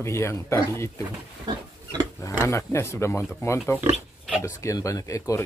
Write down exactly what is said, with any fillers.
yang tadi itu. Nah, anaknya sudah montok-montok, ada sekian banyak ekor